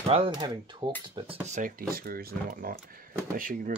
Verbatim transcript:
Rather than having Torx bits for safety screws and whatnot, they should